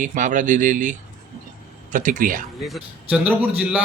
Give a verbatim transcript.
महाप्रदिलेली प्रतिक्रिया. चंद्रपूर जिल्हा